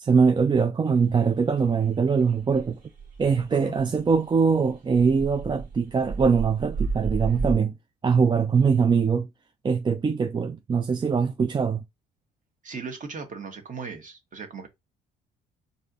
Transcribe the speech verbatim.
Se me había olvidado comentarte cuando me dijiste lo de los deportes, pues. Este, hace poco he ido a practicar, bueno, no a practicar, digamos también, a jugar con mis amigos, este, pickleball. No sé si lo has escuchado. Sí lo he escuchado, pero no sé cómo es. O sea, como que